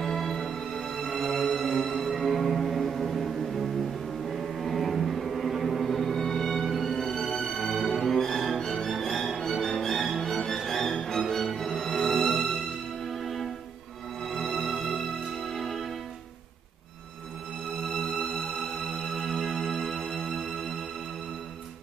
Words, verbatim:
(no speech)